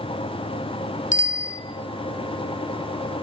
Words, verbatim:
(no speech)